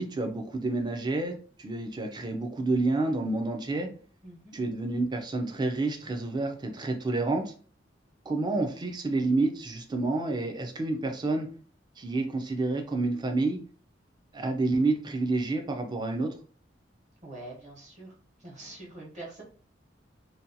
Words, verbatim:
Tu as beaucoup déménagé, tu es tu as créé beaucoup de liens dans le monde entier. Mmh mh. Tu es devenue une personne très riche, très ouverte et très tolérante. Comment on fixe les limites justement et est-ce qu'une personne qui est considérée comme une famille a des limites privilégiées par rapport à une autre? Ouais, bien sûr, bien sûr, une personne